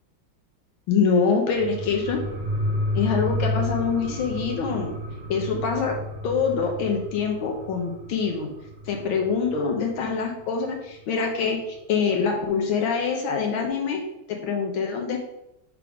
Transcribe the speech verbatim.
No, pero es que eso es algo que ha pasado muy seguido. Eso pasa todo el tiempo contigo. Te pregunto dónde están las cosas. Mira que eh, la pulsera esa del anime, te pregunté dónde